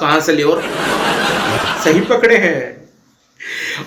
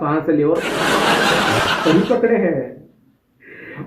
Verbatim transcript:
कहां से ले और सही पकड़े हैं।